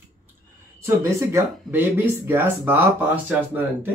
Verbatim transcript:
so బేసిక్గా babies gas బాగా pass చేస్తున్నారంటే